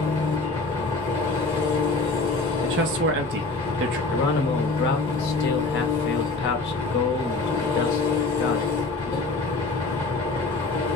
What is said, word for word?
The chests were empty. Geronimo dropped the still half-filled pouch of gold into the dust of the garden.